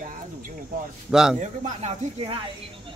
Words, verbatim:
Vâng. Nếu các bạn nào thích cái hại